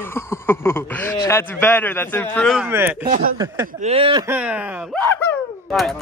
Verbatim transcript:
Yeah. That's better. That's improvement. Yeah. Woo! All right.